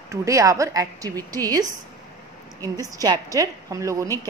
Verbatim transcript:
today our activities in this chapter हम लोगों ने क्या